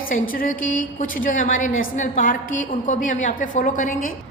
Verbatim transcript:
Century की, कुछ जो है हमारे नेशनल पार्क की, उनको भी हम यहाँ पे फॉलो करेंगे।